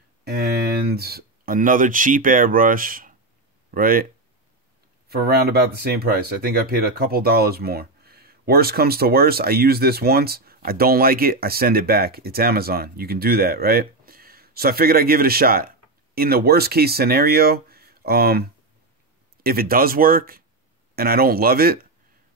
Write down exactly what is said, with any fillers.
and another cheap airbrush, right? For around about the same price. I think I paid a couple dollars more. Worst comes to worst, I use this once. I don't like it, I send it back. It's Amazon. You can do that, right? So I figured I'd give it a shot. In the worst case scenario, um, if it does work and I don't love it,